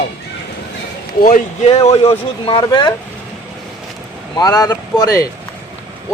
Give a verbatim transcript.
ওই গিয়ে ওই ওষুধ মারবে, মারার পরে